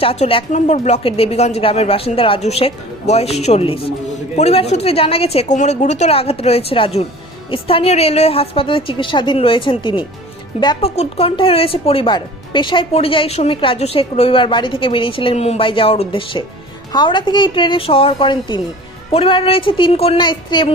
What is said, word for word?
চাঁচল এক নম্বর ব্লকের দেবীগঞ্জ গ্রামের বাসিন্দা রাজু শেখ, বয়স চল্লিশ। পরিবার সূত্রে জানা গেছে কোমরে গুরুতর আঘাত রয়েছে রাজুর। স্থানীয় রেলওয়ে হাসপাতালে চিকিৎসাধীন রয়েছেন তিনি। ব্যাপক উৎকণ্ঠায় রয়েছে পরিবার। পেশায় পরিযায়ী শ্রমিক রাজু শেখ রবিবার বাড়ি থেকে বেরিয়েছিলেন মুম্বাই যাওয়ার উদ্দেশ্যে। হাওড়া থেকে এই ট্রেনে সওয়ার করেন তিনি। পরিবার রয়েছে তিন কন্যা, স্ত্রী এবং